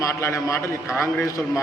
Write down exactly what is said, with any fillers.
మాట్లాడే మాటలు కాంగ్రెస్